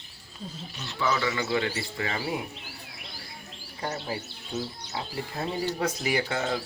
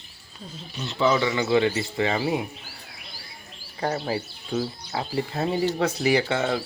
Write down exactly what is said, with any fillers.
पावडरनं गोरे दिसतोय आम्ही, काय माहित. तू आपली फॅमिलीच बसली एका